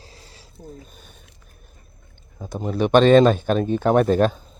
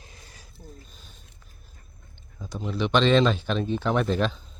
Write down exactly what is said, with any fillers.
आता म्हटलं पर्याय नाही, कारण की काय माहिती आहे का,